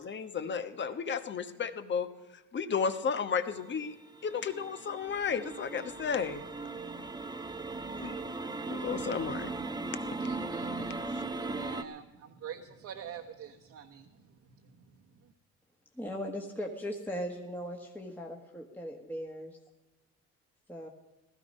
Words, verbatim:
things or nothing. Like, we got some respectable, we doing something right, because we, you know, we doing something right. That's all I got to say. We doing something right. Yeah, I'm grateful for the evidence, honey. Yeah, what the scripture says, you know a tree by the fruit that it bears. So